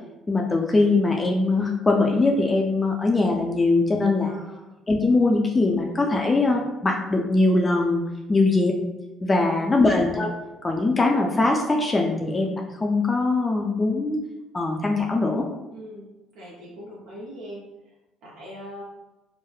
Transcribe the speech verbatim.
Nhưng mà từ khi mà em, ơ, qua Mỹ á thì em, ơ, ở nhà là nhiều, cho nên là em chỉ mua những cái gì mà có thể, ơ, mặc được nhiều lần, nhiều dịp và nó bền thôi. Còn những cái mà fast fashion thì em lại không có muốn, ờ, tham khảo nữa. Ừm, này chị cũng đồng ý với em, tại, ơ